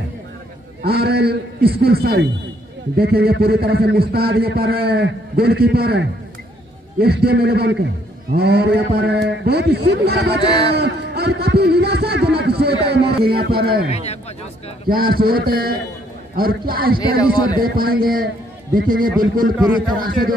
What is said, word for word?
R L school side देखेंगे पूरी तरह से मुस्ताद यहाँ पर goalkeeper S D M eleven का, और यहाँ पर बहुत ही सुंदर बचा और काफी निराशाजनक शॉट है यहाँ पर। क्या शॉट है और क्या स्टाइलिश शॉट दे पाएंगे, देखेंगे बिल्कुल पूरी तरह से।